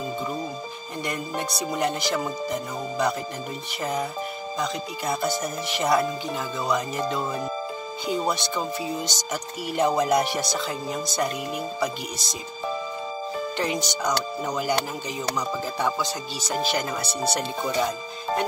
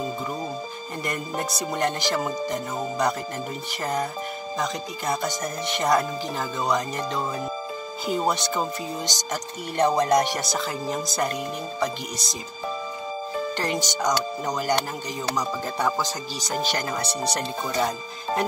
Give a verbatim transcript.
groom. And then, nagsimula na siya magtanong, bakit nandun siya, bakit ikakasal siya, anong ginagawa niya doon. He was confused at tila wala siya sa kanyang sariling pag-iisip. Turns out na wala nang gayuma pagkatapos hagisan siya ng asin sa likuran.